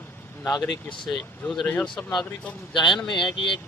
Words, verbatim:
नागरिक इससे जूझ रहे हैं और सब नागरिकों के ज़हन में है कि एक